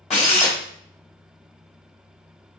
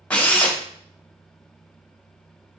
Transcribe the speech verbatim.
(no speech)